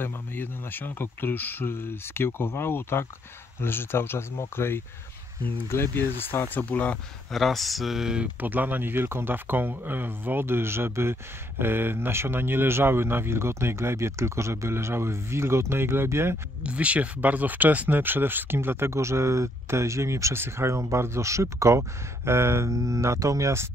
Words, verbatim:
Tutaj mamy jedno nasionko, które już skiełkowało, tak? Leży cały czas w mokrej glebie. Została cebula raz podlana niewielką dawką wody, żeby nasiona nie leżały na wilgotnej glebie, tylko żeby leżały w wilgotnej glebie. Wysiew bardzo wczesny, przede wszystkim dlatego, że te ziemie przesychają bardzo szybko, natomiast